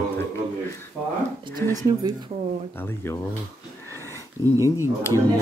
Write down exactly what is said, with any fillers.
Tu m'as-tu ouvido? Ali, ó. Ninguém